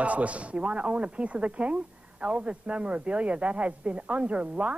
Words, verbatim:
Let's listen. You want to own a piece of the king? Elvis memorabilia that has been under lock.